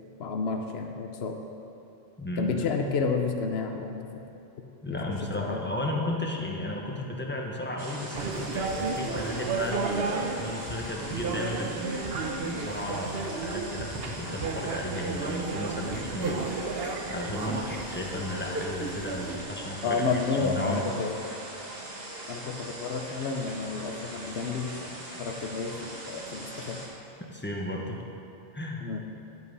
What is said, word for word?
ما عمرش يعني اتصاب. كان امم بيتشقلب كده ويلبس قناع وبتاع. لا مش بصراحة فاهم. هو أنا ما كنتش يعني أنا ما كنتش بتابع المصارعة قوي، بس كنت كان في محلات بقى مشتركة كتير بيعمل مصارعة وحاجات كده، فكنت بتابع يعني كان في مثلا هرمون، كنت شايفة إن لا حاجة زي كده ما ينفعش اه نتفرج عليها عشان ممنوع اه نعملها. بس انا كنت بتفرج فعلا لما يبقى في حد جنبي اتفرجت كويس في الاستشفاء. سيم برضه.